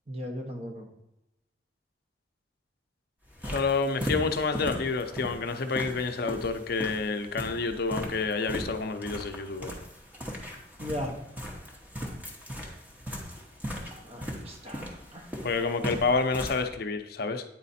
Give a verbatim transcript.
Ya, yo tampoco. Solo me fío mucho más de los libros, tío, aunque no sepa quién coño es el autor, que el canal de YouTube, aunque haya visto algunos vídeos de YouTube. Ya. Ahí está. Porque como que el pavo al menos sabe escribir, ¿sabes?